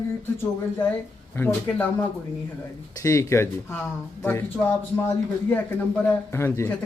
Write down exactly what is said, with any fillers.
ਇੱਥੇ ਚੋਗਲ ਜਾਏ ਮੁੜ ਕੇ ਲਾਮਾ ਕੋਈ ਨਹੀਂ ਹੈਗਾ ਜੀ। ਠੀਕ ਹੈ ਜੀ। ਹਾਂ ਬਾਕੀ ਜਵਾਬ ਸਮਾਜ ਹੀ ਵਧੀਆ ਇੱਕ ਨੰਬਰ ਹੈ। ਹਾਂਜੀ